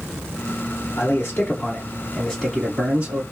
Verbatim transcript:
I lay a stick upon it, and the stick either burns or